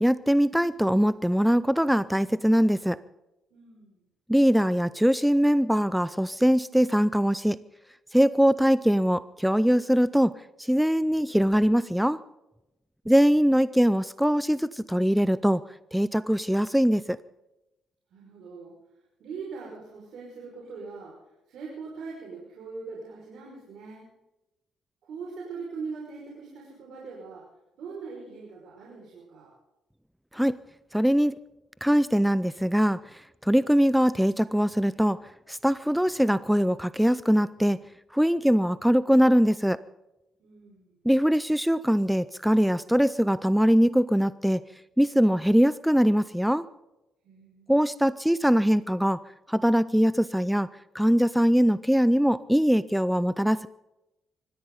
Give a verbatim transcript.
やってみたいと思ってもらうことが大切なんです。リーダーや中心メンバーが率先して参加をし、成功体験を共有すると自然に広がりますよ。全員の意見を少しずつ取り入れると定着しやすいんです。なるほど。リーダーが率先することや成功体験の共有が大事なんですね。こうした取り組みが定着した職場では、どんないい変化があるんでしょうか？はい。それに関してなんですが、取り組みが定着をすると、スタッフ同士が声をかけやすくなって、雰囲気も明るくなるんです。うん。リフレッシュ習慣で疲れやストレスが溜まりにくくなって、ミスも減りやすくなりますよ。へえ。こうした小さな変化が、働きやすさや患者さんへのケアにもいい影響をもたらす